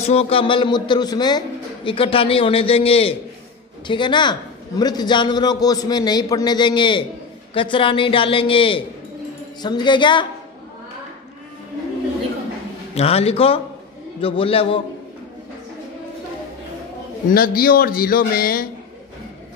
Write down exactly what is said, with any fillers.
पशुओं का मल मूत्र उसमें इकट्ठा नहीं होने देंगे, ठीक है ना। मृत जानवरों को उसमें नहीं पड़ने देंगे, कचरा नहीं डालेंगे, समझ गए क्या? हाँ लिखो जो बोल रहा है वो। नदियों और झीलों में